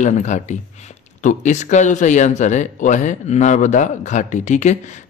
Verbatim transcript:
झेलम घाटी। तो इसका जो सही आंसर है वह है नर्मदा घाटी। ठीक है,